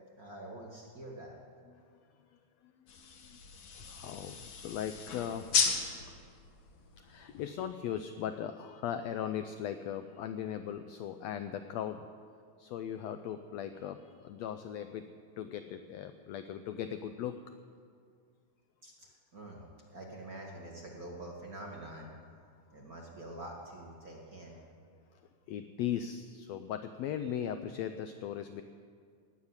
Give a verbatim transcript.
I always hear that. Oh, so like uh, it's not huge, but uh, uh, around it's like uh, undeniable. So and the crowd, so you have to like uh, jostle a bit to get it, uh, like uh, to get a good look. Mm, I can imagine it's a global phenomenon. It must be a lot to take in. It is so, but it made me appreciate the stories